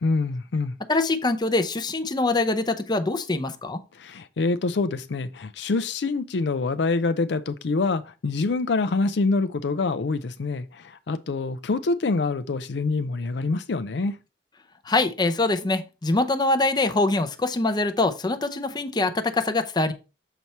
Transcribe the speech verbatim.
うん、うん。新しい環境で出身地の話題が出たときはどうしていますか？えーと、そうですね。出身地の話題が出た時は、自分から話に乗ることが多いですね。あと、共通点があると自然に盛り上がりますよね。はい、えー、そうですね。地元の話題で方言を少し混ぜると、その土地の雰囲気や温かさが伝わり